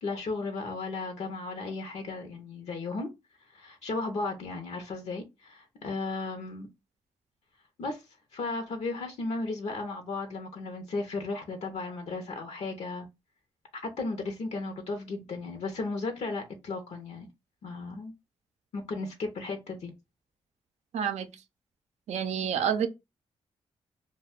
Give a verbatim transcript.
لا شغل بقى ولا جامعة ولا اي حاجة يعني زيهم، شبه بعض يعني، عارفة ازاي. أم، بس ف... فبيوحشني الميموريز بقى مع بعض لما كنا بنسافر رحلة تبع المدرسة او حاجة. حتى المدرسين كانوا لطاف جدا يعني، بس المذاكرة لا اطلاقا يعني. ما ممكن نسكيب الحتة دي. فاهمك. يعني قصدك